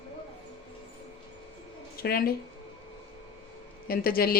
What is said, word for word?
చూడండి ఎంత జల్లి